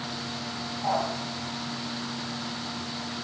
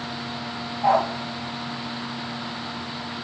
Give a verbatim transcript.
(no speech)